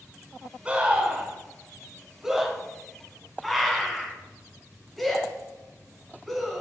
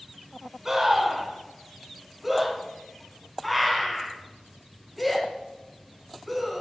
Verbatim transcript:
(no speech)